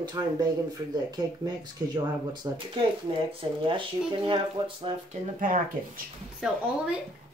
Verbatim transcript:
time begging for the cake mix because you'll have what's left of your cake mix, and yes, you Thank can you. have what's left in the package. So all of it?